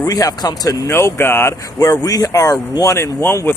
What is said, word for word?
We have come to know God, where we are one and one with